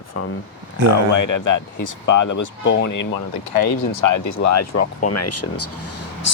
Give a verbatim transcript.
from yeah. uh, later that his father was born in one of the caves inside these large rock formations.